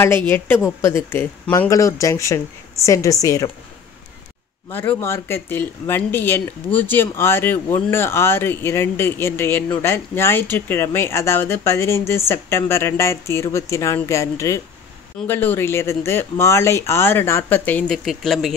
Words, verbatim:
காலை எட்டு முப்பதுக்கு மங்களூர் ஜங்ஷன் சென்று சேரும். மறுமார்க்கத்தில் வண்டி எண் பூஜ்ஜியம் ஆறு ஒன்று ஆறு இரண்டு என்ற எண்ணுடன் ஞாயிற்றுக்கிழமை அதாவது பதினைந்து செப்டம்பர் ரெண்டாயிரத்தி இருபத்தி நான்கு அன்று மங்களூரிலிருந்து மாலை ஆறு நாற்பத்தைந்துக்கு கிளம்புகிறது.